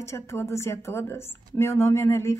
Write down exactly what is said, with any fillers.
Boa noite a todos e a todas. Meu nome é Nelly